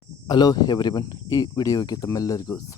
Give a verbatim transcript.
hello everyone, ಈ ವಿಡಿಯೋಗೆ ತಮ್ಮೆಲ್ಲರಿಗೂ